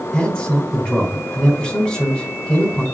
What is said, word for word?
had self-withdrawal, and after some search came upon